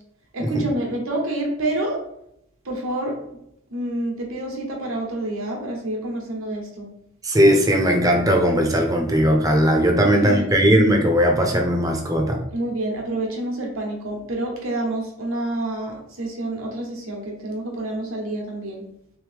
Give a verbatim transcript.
Escucha, me, me tengo que ir, pero por favor, mm, te pido cita para otro día para seguir conversando de esto. Sí, sí, me encantó conversar contigo, Carla. Yo también tengo Sí, que irme, que voy a pasear mi mascota. muy bien, aprovechemos el pánico, pero quedamos una sesión, otra sesión que tenemos que ponernos al día también.